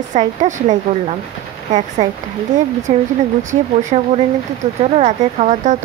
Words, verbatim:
সাইডটা সেলাই করলাম, এক সাইডটা দিয়ে বিছানা বিছানা গুছিয়ে পরিষ্কার করে নিতে। তো চলো রাতের খাবার দাওয়া